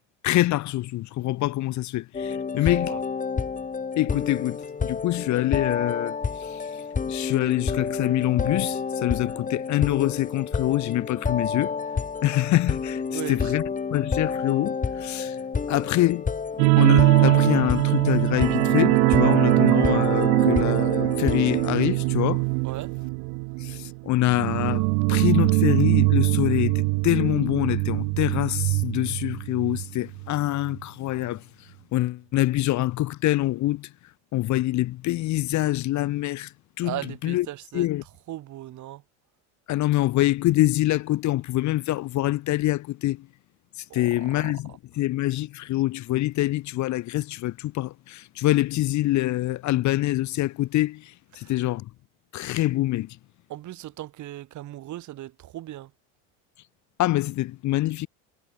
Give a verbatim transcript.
Très tard surtout. Je comprends pas comment ça se fait. Mais mec, écoute, écoute. Du coup, je suis allé, euh, je suis allé jusqu'à Ksamil en bus. Ça nous a coûté un euro cinquante, frérot. J'ai même pas cru mes yeux. C'était Ouais. vraiment pas cher, frérot. Après, on a, a pris un truc à graille vite fait, tu vois, en attendant euh, que la ferry arrive, tu vois. Ouais. On a pris notre ferry, le soleil était tellement bon, on était en terrasse dessus, frérot, c'était incroyable. On a bu genre un cocktail en route, on voyait les paysages, la mer Ah, toute les paysages, ça doit être bleutée. trop beau, non? Ah non, mais on voyait que des îles à côté, on pouvait même faire- voir l'Italie à côté. C'était ma- Oh. c'était magique, frérot. Tu vois l'Italie, tu vois la Grèce, tu vois tout par... Tu vois les petites îles euh, albanaises aussi à côté. C'était genre très beau, mec. En plus, autant que qu'amoureux, ça doit être trop bien. Ah, mais c'était magnifique.